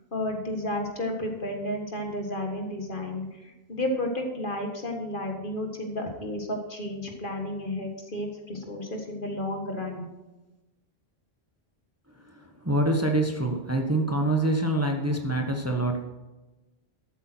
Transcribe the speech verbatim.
uh, disaster preparedness, and resilient design. They protect lives and livelihoods in the face of change. Planning ahead saves resources in the long run. What you said is true. I think conversation like this matters a lot.